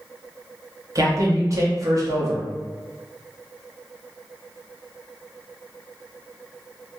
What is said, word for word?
Captain, you take first over.